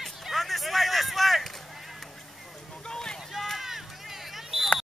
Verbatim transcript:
Run this way, this way!